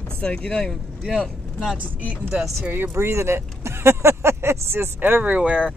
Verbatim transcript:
It's like you don't even, you don't, not just eating dust here, you're breathing it. It's just everywhere.